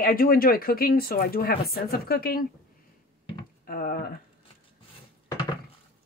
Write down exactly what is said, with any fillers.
I do enjoy cooking, so I do have a sense of cooking. Uh,